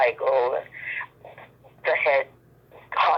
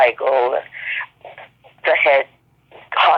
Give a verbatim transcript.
I go the head